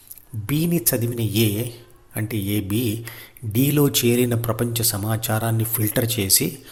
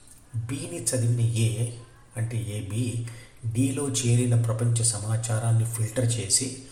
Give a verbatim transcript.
బిని చదివిన ఏ అంటే ఏబి డిలో చేరిన ప్రపంచ సమాచారాన్ని ఫిల్టర్ చేసి